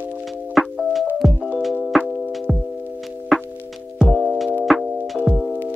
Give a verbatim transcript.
(no speech)